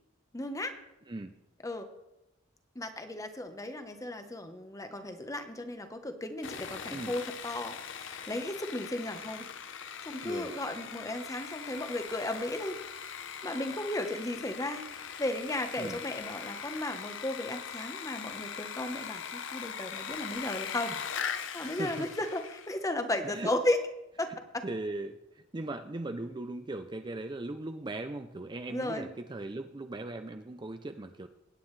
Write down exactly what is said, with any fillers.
Ngưng á? Ừm. Ừ. Mà tại vì là xưởng đấy là ngày xưa là xưởng lại còn phải giữ lạnh cho nên là có cửa kính nên chị lại còn phải Ừm. hô thật to, lấy hết sức bình sinh làm hô. Xong cứ Rồi. gọi một ánh sáng xong thấy mọi người cười ầm ĩ lên, mà mình không hiểu chuyện gì xảy ra. Về đến nhà kể cho Ừm. mẹ bảo là "Con bảo mời cô về ăn sáng mà mọi người cười to." Mẹ bảo: "Thôi thôi bây giờ mày biết là mấy giờ rồi không? Bảo: "Bây giờ mấy giờ? Bây giờ là bảy giờ tối." Thì nhưng mà nhưng mà đúng đúng đúng, kiểu, cái cái đấy là lúc lúc bé, đúng không? Kiểu, em em nghĩ là Rồi. cái thời lúc lúc bé của em em cũng có cái chuyện mà, kiểu